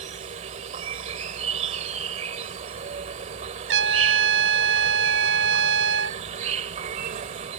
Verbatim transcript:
(no speech)